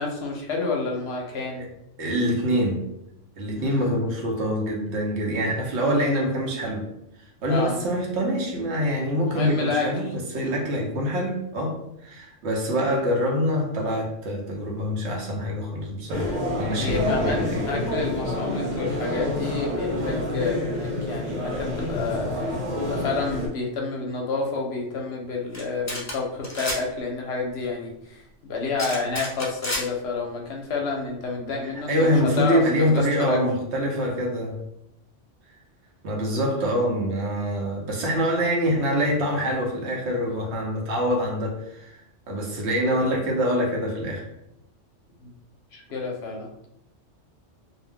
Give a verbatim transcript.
نفسه مش حلو ولا المكان؟ الاتنين. الاتنين ما كانوش لطاف جدا جدا، يعني احنا في الاول لقينا المكان مش حلو. قلنا بس اه. رحت ماشي، ما يعني ممكن ما المهم يكونش الاكل. حلو بس الاكل هيكون حلو اه. بس بقى جربنا، طلعت تجربة مش احسن حاجة خالص بصراحة، ما كناش يعني مهما متوقعين كده. اكل المصامت والحاجات دي بيحتاج انك يعني المكان تبقى تبقى فعلا بيهتم بالنظافة وبيهتم بال- بالطبخ بتاع الاكل، لان الحاجات دي يعني يبقى ليها عناية خاصة كده. فلو مكان فعلا انت متضايق منه انت ايوه، هي مش المفروض يبقى هتعرف ليهم تنبسط طريقة بالاكل. مختلفة كده. ما بالظبط اه، ما- بس احنا قلنا يعني احنا هنلاقي طعم حلو في الاخر وهنتعوض عن ده. بس لقينا ولا كده ولا كده في الاخر. مشكلة فعلا.